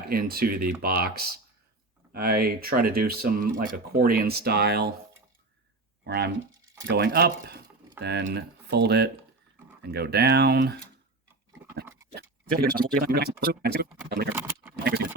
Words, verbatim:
into the box. I try to do some like accordion style where I'm going up, then fold it and go down.